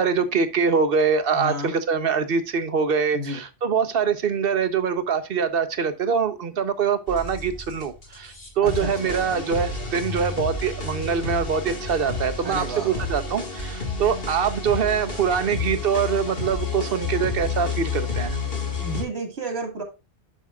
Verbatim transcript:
सारे जो केके हो गए अ, आजकल हाँ। के समय में अरिजीत सिंह हो गए, जी। तो बहुत सारे सिंगर हैं जो मेरे को काफ़ी ज़्यादा अच्छे लगते थे और उनका मैं कोई और पुराना गीत सुन लूँ, तो जो अच्छा। है मेरा जो है दिन जो है बहुत ही मंगलमय और बहुत ही अच्छा जाता है। तो मैं अरे आपसे वाह! पूछना चाहता हूँ, तो आप जो है पुराने गीत और मतलब को सुन के जो है कैसा फ़ील करते हैं? जी देखिए, अगर पुरा